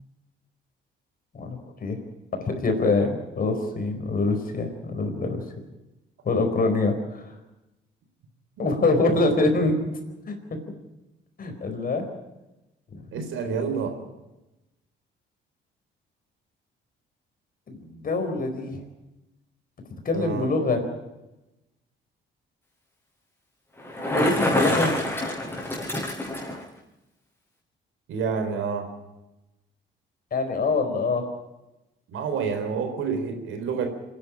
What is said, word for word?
Bueno, diez. siete, dos, sí, Rusia, Rusia. Bueno, Ucrania. لا. اسأل يلا. الدولة دي بتتكلم اه بلغة حديثة حديثة. يعني اه يعني اه ولا اه؟ ما هو يعني هو كل اللغة